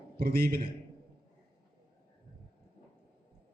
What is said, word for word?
പ്രദീപിന്